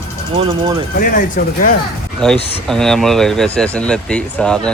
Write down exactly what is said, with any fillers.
മൂന്ന് മൂന്ന് கைஸ் അങ്ങനെ നമ്മൾ റെയിൽവേ സ്റ്റേഷനിലെത്തി. സാധനം